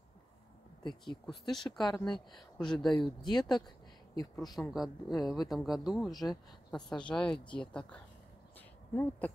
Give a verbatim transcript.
Такие кусты шикарные, уже дают деток. И в прошлом году, э, в этом году уже насажают деток. Ну, вот так.